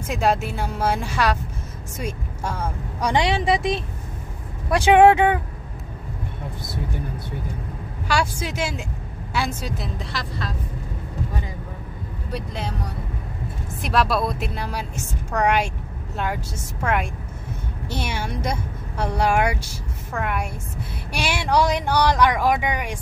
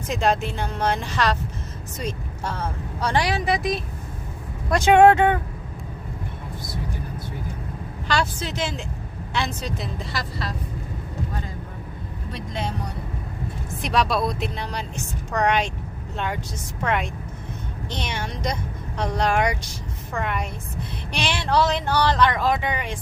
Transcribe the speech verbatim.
Si Daddy naman half sweet. Um, ano yan, Daddy? What's your order? Half sweetened and sweetened. Half sweetened and sweetened. Half half. Whatever. With lemon. Si babautin naman is Sprite. Large Sprite. And a large fries. And all in all, our order is